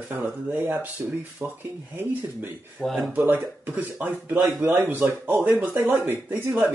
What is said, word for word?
I found out that they absolutely fucking hated me. Wow. And, but like, because I, but I, but I was like, oh, they must, they like me. They do like me.